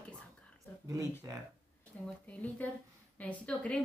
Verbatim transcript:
que sacar. Glitter. Tengo este glitter. Necesito crema.